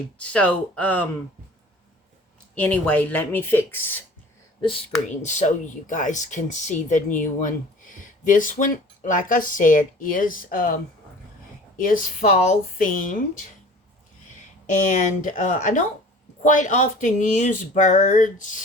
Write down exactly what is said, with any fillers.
So, um, anyway, let me fix the screen so you guys can see the new one. This one, like I said, is, um, is fall themed. And uh, I don't quite often use birds